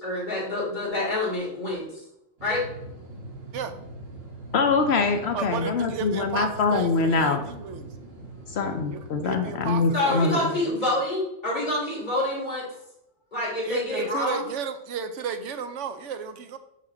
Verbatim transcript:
or that the, the that element wins, right? Yeah. Oh, okay, okay. That must be when my phone went out. Something, because I, I so are we gonna keep voting? Are we gonna keep voting once, like if yeah, they get it wrong? They get them, yeah, until they get them. No, yeah, they'll keep going.